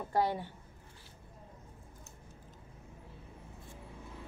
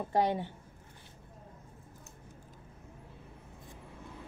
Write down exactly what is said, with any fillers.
ไก่เนี่ย